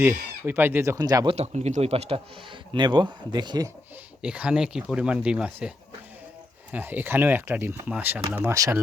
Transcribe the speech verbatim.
দিয়ে ওই পাশ দিয়ে যখন যাব তখন কিন্তু ওই পাশটা নেব। দেখি এখানে কি পরিমাণ ডিম আছে। হ্যাঁ, এখানেও একটা ডিম, মাশাআল্লাহ মাশাআল্লাহ।